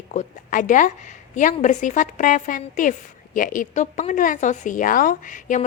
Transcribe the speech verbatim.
berikut. Ada yang bersifat preventif, yaitu pengendalian sosial yang